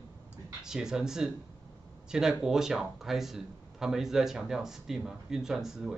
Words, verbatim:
写程式，现在国小开始，他们一直在强调 S T E A M 啊，运算思维。